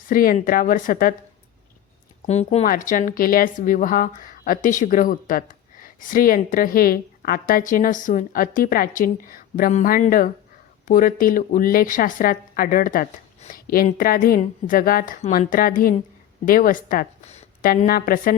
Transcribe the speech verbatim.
श्रीयंत्रावर सतत कुंकुमार्चन केल्यास विवाह अतिशीघ्र होतात. श्रीयंत्र हे आताचे नसून अतिप्राचीन ब्रह्मांड पुरातील उल्लेखशास्त्रात आढळतात. यंत्राधीन जगात मंत्राधीन देव असतात. त्यांना प्रसन्न